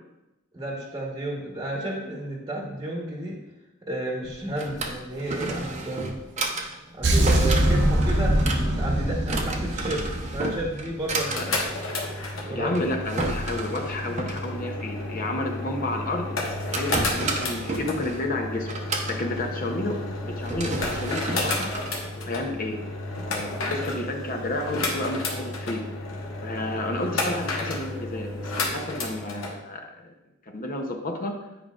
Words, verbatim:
لا مش بتاعت ديونج، انا شايف ان بتاعت ديونج دي آه، مش هاند، يعني هي عند عند كتفه كده، عند ده تحت التيشيرت. انا شايف دي بره. يا عم لا، واضحه قوي واضحه قوي واضحه قوي ان هي فين. هي عملت بامبا على الارض، هي ايده كانت بعيده عن جسمه، لكن بتاعت شاومينو بتشاومينو هيعمل ايه؟ هيقدر يرجع دراعه ويبقى ماسك فيه. انا قلت ساعتها حسب الجزاء، بس حسب لما كملها وظبطها